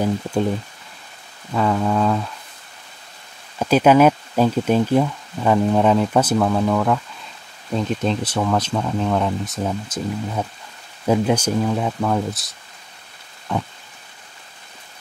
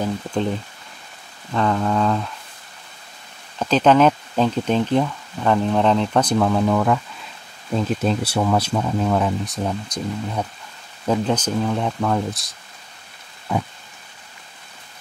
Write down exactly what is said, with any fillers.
Yan ko tuloy. Ah, uh, Tita Net, thank you, thank you. Maraming marami pa. Si Mama Nora, thank you, thank you so much. Maraming maraming salamat sa inyong lahat. God bless sa inyong lahat mga Lods.